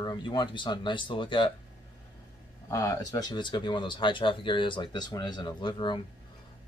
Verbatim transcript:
room. You want it to be something nice to look at, uh, especially if it's going to be one of those high traffic areas like this one is in a living room.